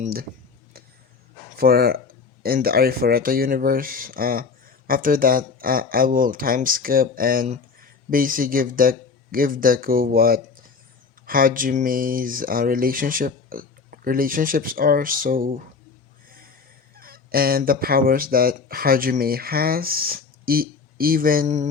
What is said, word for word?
And for in the Arifureta universe, uh, after that, uh, I will time skip and basically give Dek give Deku what Hajime's uh, relationship relationships are. So, and the powers that Hajime has, e- even